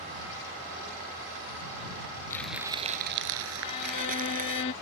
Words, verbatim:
(no speech)